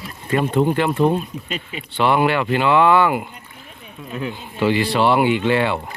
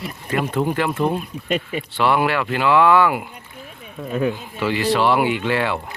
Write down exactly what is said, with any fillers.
เตรียมถุงเตรียมถุงสองแล้วพี่น้องตัวที่สองอีกแล้ว